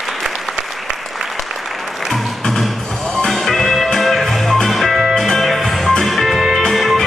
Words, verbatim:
(no speech)